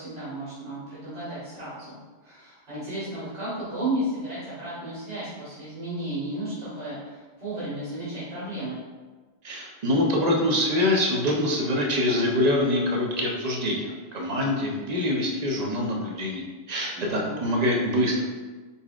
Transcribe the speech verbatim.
всегда можно предугадать сразу. А интересно, вот как удобнее собирать обратную связь после изменений, ну, чтобы вовремя замечать проблемы? Но вот обратную связь удобно собирать через регулярные короткие обсуждения в команде или вести журнал наблюдений. Это Мгм. помогает быстро